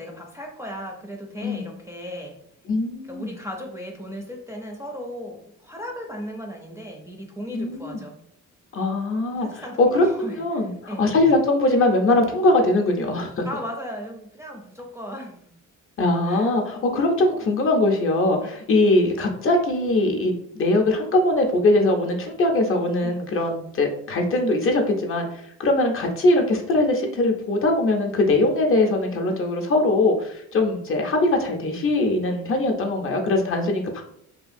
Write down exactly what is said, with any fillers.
"내가 밥 살 거야. 그래도 돼?" 음. 이렇게 그러니까 우리 음. 가족 외에 돈을 쓸 때는 서로 허락을 받는 건 아닌데 미리 동의를 음. 구하죠. 아. 사실상 어 통보를 그렇다면 아 예. 사실상 통보지만 웬만하면 통과가 되는군요. 아 맞아요. 그냥 무조건 아. 어 그럼 좀 궁금한 것이요. 이 갑자기 이 내역을 한꺼번에 보게 돼서 오는 충격에서 오는 그런 이제 갈등도 있으셨겠지만 그러면은 같이 이렇게 스프레드시트를 보다 보면은 그 내용에 대해서는 결론적으로 서로 좀 이제 합의가 잘 되시는 편이었던 건가요? 그래서 단순히 그 바